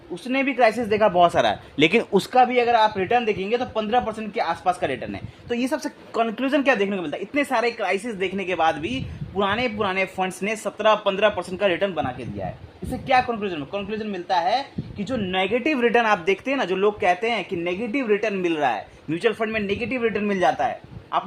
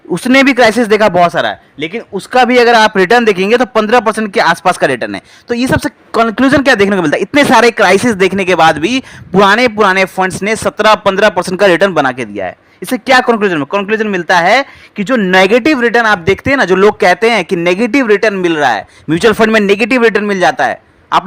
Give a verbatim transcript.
उसने भी क्राइसिस देखा बहुत सारा, लेकिन उसका भी अगर आप रिटर्न देखेंगे तो पंद्रह परसेंट के आसपास का रिटर्न है। तो ये सबसे कंक्लूजन क्या देखने को मिलता है, इतने सारे क्राइसिस देखने के बाद भी पुराने पुराने फंड्स ने सत्रह पंद्रह परसेंट का रिटर्न बना के दिया है। इससे क्या कंक्लूजन में कंक्लूजन मिलता है कि जो नेगेटिव रिटर्न आप देखते हैं ना, जो लोग कहते हैं कि नेगेटिव रिटर्न मिल रहा है, म्यूचुअल फंड में नेगेटिव रिटर्न मिल जाता है,